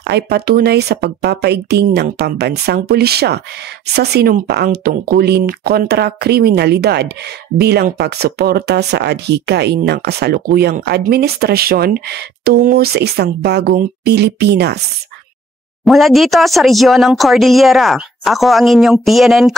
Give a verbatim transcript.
ay patunay sa pagpapaigting ng pambansang pulisya sa sinumpaang tungkulin kontra kriminalidad bilang pagsuporta sa adhikain ng kasalukuyang administrasyon tungo sa isang bagong Pilipinas. Mula dito sa rehiyon ng Cordillera, ako ang inyong P N N